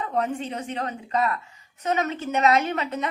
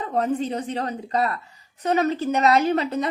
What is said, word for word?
One zero zero வந்திருக்கா. So நம்மளுக்கு இந்த வேல்யூ மட்டும்தான்